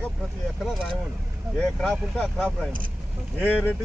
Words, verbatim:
ప్రతి ఎకరా రాయమను, ఏ క్రాప్ ఉంటే ఆ క్రాప్ రాయమను, ఏ రేటు